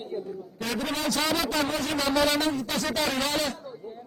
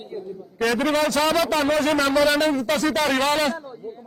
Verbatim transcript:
ਕੇਜਰੀਵਾਲ ਸਾਹਿਬ ਤੁਹਾਨੂੰ ਅਸੀਂ ਮੈਮੋਰੈਂਡਮ ਦਿੱਤਾ ਸੀ ਧਾਰੀਵਾਲ